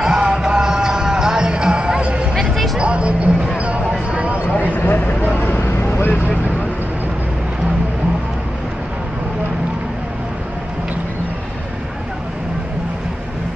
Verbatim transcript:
Meditation? What is it?